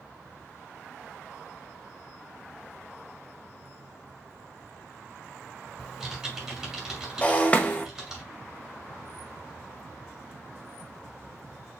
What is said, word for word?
(no speech)